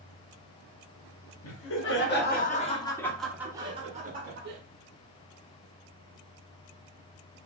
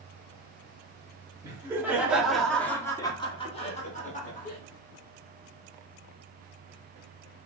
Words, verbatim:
(no speech)